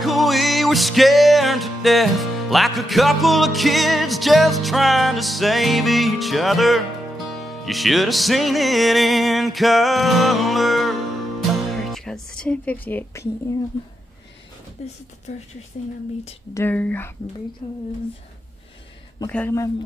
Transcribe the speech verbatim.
We were scared to death, like a couple of kids just trying to save each other. You should have seen it in color. Alright guys, it's ten fifty-eight p m This is the first thing I need to do because I'm